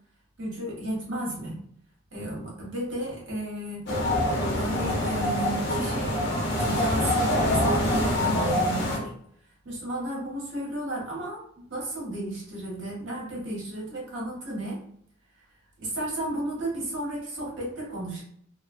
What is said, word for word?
gücü yetmez mi? E, ve de e, Müslümanlar bunu söylüyorlar ama nasıl değiştirildi, nerede değiştirildi ve kanıtı ne? İstersen bunu da bir sonraki sohbette konuşalım.